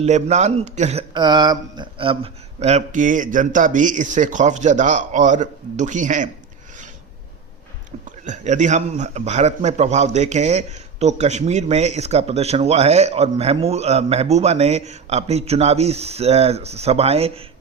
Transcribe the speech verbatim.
Lebanon की जनता भी इससे खौफजदा और दुखी हैं। यदि हम भारत में प्रभाव देखें तो कश्मीर में इसका प्रदर्शन हुआ है और महबूबा ने अपनी चुनावी सभाएं